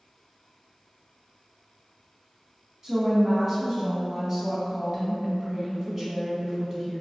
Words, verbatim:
So when Mass was over, Lancelot called him and prayed him for charity before the hero.